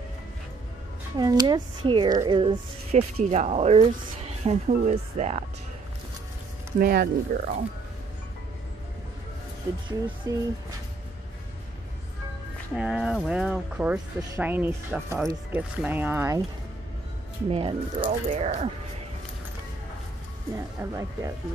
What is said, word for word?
And this here is fifty dollars. And who is that? Madden Girl. The Juicy. Ah, well, of course, the shiny stuff always gets my eye. Madden Girl there. Yeah, I like that.